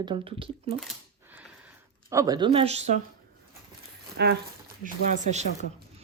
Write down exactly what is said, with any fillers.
Dans tout kit, non? Oh bah dommage ça. Ah, je vois un sachet encore.